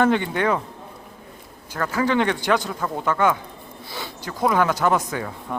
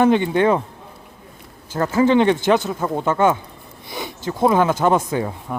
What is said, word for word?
역인데요. 제가 탕전역에서 지하철을 타고 오다가 지금 코를 하나 잡았어요.